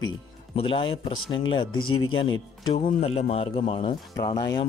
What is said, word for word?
P മുതലായ പ്രശ്നങ്ങളെ അതിജീവിക്കാൻ ഏറ്റവും നല്ല മാർഗമാണ് പ്രാണായാമം